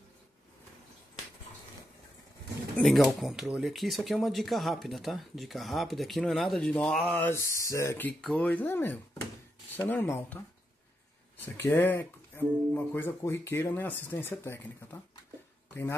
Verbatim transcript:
Ligar o controle aqui. Isso aqui é uma dica rápida, tá? Dica rápida. Aqui não é nada de... Nossa, que coisa, né, meu? Isso é normal, tá? Isso aqui é uma coisa corriqueira, né? Assistência técnica, tá? Tem nada...